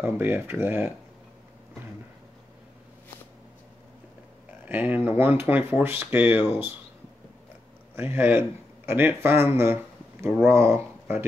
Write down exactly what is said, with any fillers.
I'll be after that. And the one twenty-fourth scales, they had, I didn't find the, the raw, I